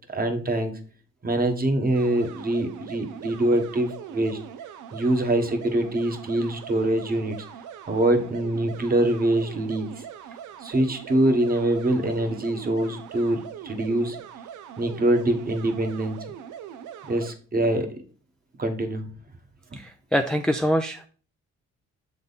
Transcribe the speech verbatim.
and tanks, managing uh, re- re- radioactive waste, use high security steel storage units, avoid nuclear waste leaks, switch to renewable energy source to reduce nuclear de- independence. Yes, uh, continue. Yeah, thank you so much.